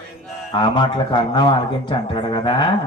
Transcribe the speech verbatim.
ఆ మాటలకు అన్నం ఆలకించి అంటాడు కదా.